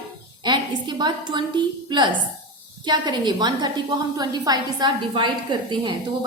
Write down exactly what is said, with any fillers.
and इसके बाद twenty plus क्या करेंगे, वन थर्टी को हम ट्वेंटी फाइव के साथ डिवाइड करते हैं तो वो